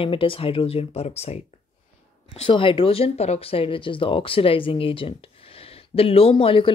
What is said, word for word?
it is hydrogen peroxide. So hydrogen peroxide, which is the oxidizing agent, the low molecular